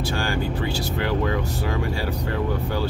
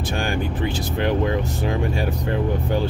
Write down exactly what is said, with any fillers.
Time he preached his farewell sermon, had a farewell fellowship.